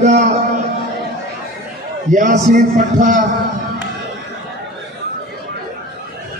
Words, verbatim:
यासीन पट्टा